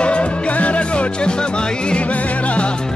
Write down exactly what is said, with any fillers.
que de noche se va y verá